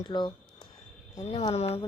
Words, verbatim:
ఇంట్లో అన్నీ మనం అనుకున్న